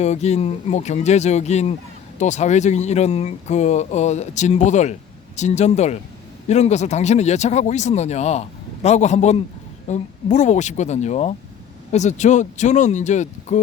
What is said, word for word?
적인 뭐 경제적인 또 사회적인 이런 그 어, 진보들, 진전들 이런 것을 당신은 예측하고 있었느냐라고 한번 물어보고 싶거든요. 그래서 저 저는 이제 그